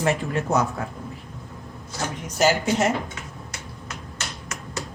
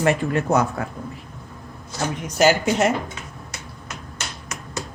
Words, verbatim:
मैं चूल्हे को ऑफ कर दूँगी। अब ये साइड पे है।